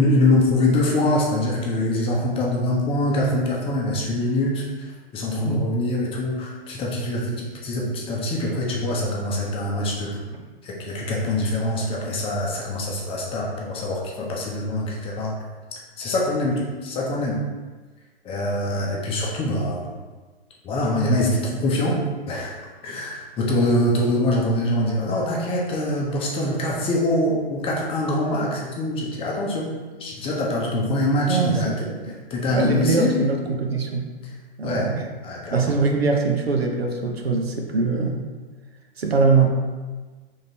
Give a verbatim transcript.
Ils l'ont prouvé deux fois, c'est-à-dire qu'ils ont comptable de vingt points, quatrième quart-temps, il reste huit minutes, ils sont en train de revenir et tout, petit à petit, petit à petit, petit à petit, petit à petit, puis après tu vois, ça commence à être un match de. Il n'y a, a que quatre points de différence, puis après ça, ça commence à se faire stable pour savoir qui va passer devant, et cetera. C'est ça qu'on aime, tout, c'est ça qu'on aime. Euh, et puis surtout, bah, voilà, il y en a, ils étaient trop confiants. Autour de, autour de moi, j'entends des gens dire non, t'inquiète, Boston quatre zéro ou quatre un grand max et tout. J'ai dit attention, j'ai dit déjà, t'as perdu ton premier match, t'étais à la c'est une autre compétition. Ouais. ouais la saison régulière, c'est une chose, et puis c'est autre chose, c'est plus. Euh, c'est pas la même.